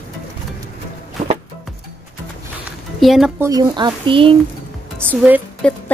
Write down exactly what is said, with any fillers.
Yan na po yung ating sweet potato.